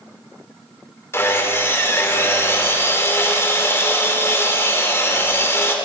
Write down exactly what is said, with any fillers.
(no speech)